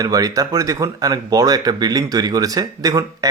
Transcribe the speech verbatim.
বাড়ি। তারপরে দেখুন অনেক বড় একটা বিল্ডিং তৈরি করেছে। দেখুন